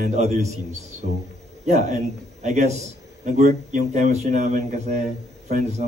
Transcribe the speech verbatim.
and other scenes. So yeah, and I guess nag-work yung chemistry namin kasi friends